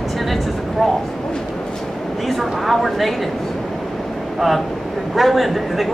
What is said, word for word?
ten inches across. These are our natives. Uh, grow in. They go